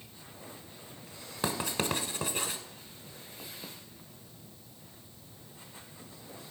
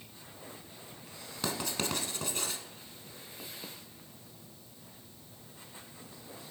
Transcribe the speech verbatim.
(no speech)